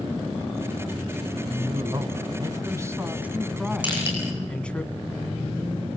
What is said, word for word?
Oh, I first saw him cry in Trip